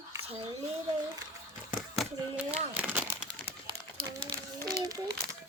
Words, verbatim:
젤리를 젤리랑 젤리를